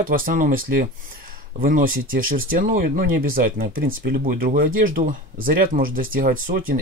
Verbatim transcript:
В основном, если вы носите шерстяную, но не обязательно, в принципе, любую другую одежду, заряд может достигать сотен